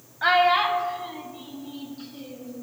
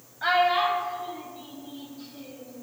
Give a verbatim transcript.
I actually need to